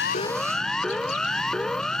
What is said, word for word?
(no speech)